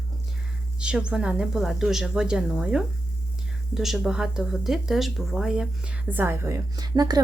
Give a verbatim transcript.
щоб вона не була дуже водяною. Дуже багато води теж буває зайвою.